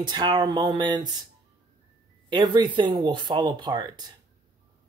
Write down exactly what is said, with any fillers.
tower moments, everything will fall apart.